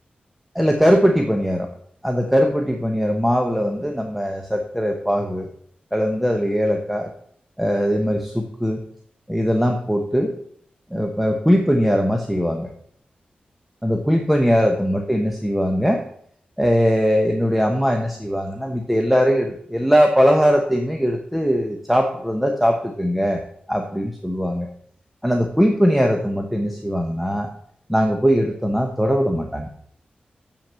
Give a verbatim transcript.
இல்ல கருப்பட்டி பணியாரம். அந்த கருப்பட்டி பணியாரம் மாவுல வந்து நம்ம சர்க்கரை பாகு கலந்து அதில ஏலக்காய், அ அதே மாரி சுக்கு இதெல்லாம் போட்டு அ ப குழிப்பணியாரமா செய்வாங்க. அந்த குழிப்பணியாரத்த மட்டும் என்ன செய்வாங்க, அ என்னுடைய அம்மா என்ன செய்வாங்கன்னா, மித்த எல்லாரையும் எடு எல்லா பலகாரத்தையுமே எடுத்து சாப்பிட்டு இருந்தா சாப்பிட்டுக்குங்க அப்படின்னு சொல்லுவாங்க. ஆனா, அந்த குழிப்பணியாரத்த மட்டும் என்ன செய்வாங்கன்னா, நாங்க போய் எடுத்தோம்னா தொட விட மாட்டாங்க.